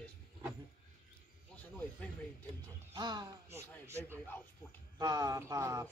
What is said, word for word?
Most I know is very, very intelligent. Ah, most I very, very outspoken. Ah, ah.